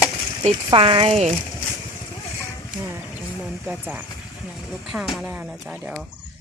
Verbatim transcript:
ติดไฟน้องมนต์ก็จะลูกค้ามาแล้วนะจ๊ะเดี๋ยว